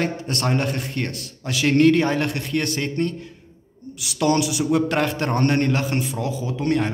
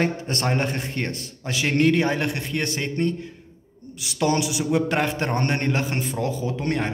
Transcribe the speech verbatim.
is Heilige Gees. As jy nie die Heilige Gees het nie, staan soos 'n oop trechter hande in die lug en vra God om die Heilige